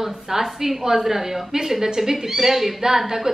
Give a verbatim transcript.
on sasvim ozdravio. Mislim da će biti prelijep dan, tako